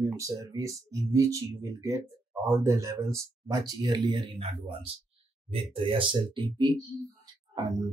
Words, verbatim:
premium service in which you will get all the levels much earlier in advance with S L T P and